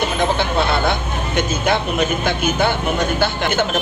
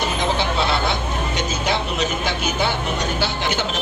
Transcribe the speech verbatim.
mendapatkan pahala ketika pemerintah kita memerintahkan kita mendapatkan